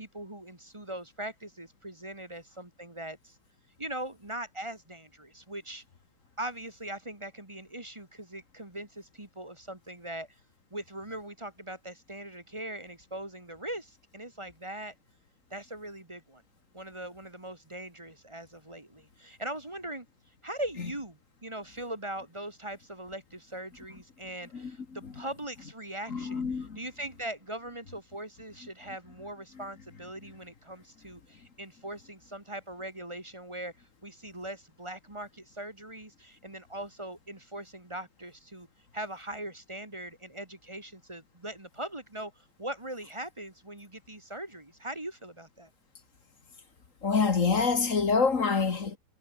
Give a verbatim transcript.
people who ensue those practices present it as something that's, you know, not as dangerous, which obviously I think that can be an issue because it convinces people of something that with, remember we talked about that standard of care and exposing the risk, and it's like that, that's a really big one. One of the, one of the most dangerous as of lately. And I was wondering, how do you, you know, feel about those types of elective surgeries and the public's reaction? Do you think that governmental forces should have more responsibility when it comes to enforcing some type of regulation where we see less black market surgeries, and then also enforcing doctors to have a higher standard in education to letting the public know what really happens when you get these surgeries? How do you feel about that? Well, yes. Hello, my